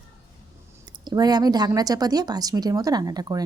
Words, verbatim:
এবারে আমি ঢাকনা চাপা দিয়ে পাঁচ মিনিটের মতো রান্নাটা করে